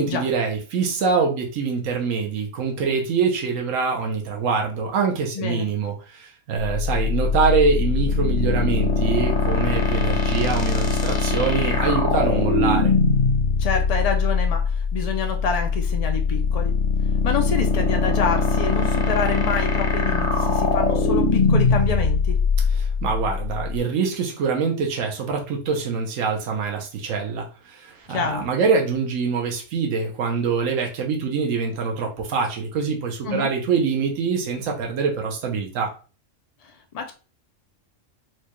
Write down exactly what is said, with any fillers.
Ti Già. direi, fissa obiettivi intermedi, concreti e celebra ogni traguardo, anche se Bene. minimo. Ehm, sai, notare i micro miglioramenti, come più energia o meno distrazioni, aiuta a non mollare. Certo, hai ragione, ma bisogna notare anche i segnali piccoli. Ma non si rischia di adagiarsi e non superare mai i propri limiti se si fanno solo piccoli cambiamenti? Ma guarda, il rischio sicuramente c'è, soprattutto se non si alza mai l'asticella. Ah, Chiaro? magari aggiungi nuove sfide quando le vecchie abitudini diventano troppo facili, così puoi superare Mhm. i tuoi limiti senza perdere però stabilità. Ma